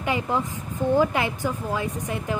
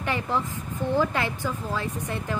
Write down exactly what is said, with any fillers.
type of four types of voices అయితే